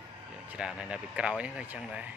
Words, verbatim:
chả này là bị cào nhé cái chân này